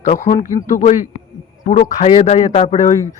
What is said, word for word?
তখন কিন্তু ওই পুরো খাইয়ে দাইয়ে তারপরে ওই